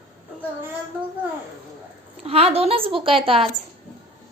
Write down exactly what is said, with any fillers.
हा दोनच बुक आहेत आज.